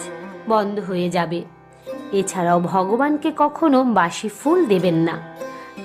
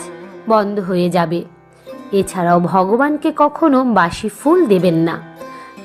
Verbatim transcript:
বন্ধ হয়ে যাবে। এছাড়াও ভগবানকে কখনো বাসি ফুল দেবেন না।